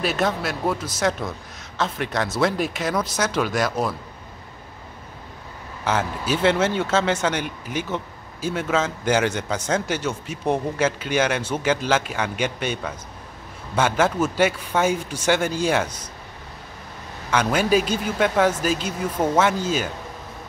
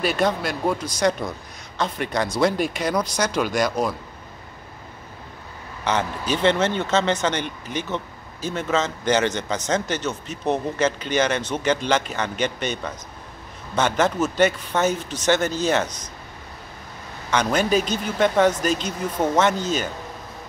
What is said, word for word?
The government go to settle Africans when they cannot settle their own. And even when you come as an illegal immigrant, there is a percentage of people who get clearance, who get lucky and get papers. But that would take five to seven years. And when they give you papers, they give you for one year.